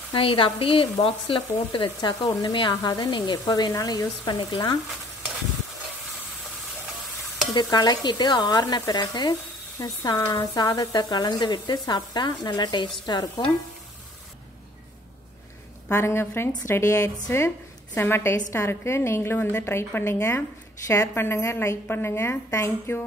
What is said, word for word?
நான் இதை அப்படியே பாக்ஸில் போட்டு வச்சாக்கா ஒன்றுமே ஆகாது, நீங்கள் எப்போ வேணாலும் யூஸ் பண்ணிக்கலாம். இது கலக்கிட்டு ஆறின பிறகு சா சாதத்தை கலந்து விட்டு சாப்பிட்டா நல்லா டேஸ்ட்டாக இருக்கும். பாருங்கள் ஃப்ரெண்ட்ஸ், ரெடி ஆயிடுச்சு. செம்ம டேஸ்ட்டாக இருக்குது. நீங்களும் வந்து ட்ரை பண்ணுங்கள், ஷேர் பண்ணுங்கள், லைக் பண்ணுங்கள். தேங்க்யூ.